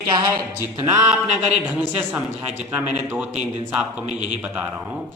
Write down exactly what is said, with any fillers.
क्या है, जितना आप अगर ये ढंग से समझा है, जितना मैंने दो तीन दिन से आपको मैं यही बता रहा हूँ